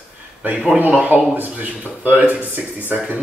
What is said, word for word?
Now you probably want to hold this position for thirty to sixty seconds.